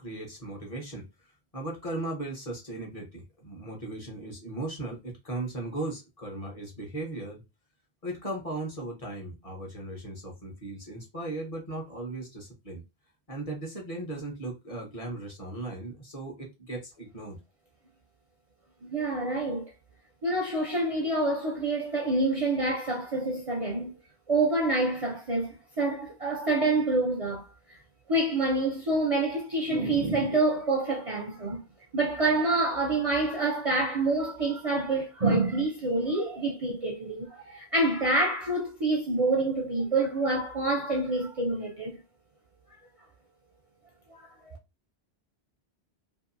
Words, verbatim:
creates motivation. Uh, but karma builds sustainability. Motivation is emotional, it comes and goes. Karma is behavior, it compounds over time. Our generations often feels inspired but not always disciplined. And that discipline doesn't look uh, glamorous online, so it gets ignored. Yeah, right. You know, social media also creates the illusion that success is sudden. Overnight success, su- uh, sudden blows up, quick money, so manifestation feels like the perfect answer. But karma uh, reminds us that most things are built quietly, slowly, repeatedly. And that truth feels boring to people who are constantly stimulated.